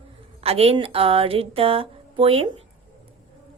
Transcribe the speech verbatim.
Again, uh, read the poem.